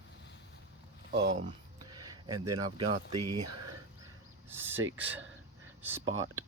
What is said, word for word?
Um, and then I've got the six spot